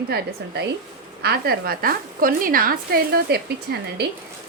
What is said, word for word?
Charges ఉంటాయి. ఆ తర్వాత కొన్ని నా స్టైల్లో తెప్పించానండి.